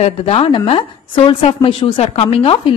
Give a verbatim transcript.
நம்ம soles of my shoes are coming off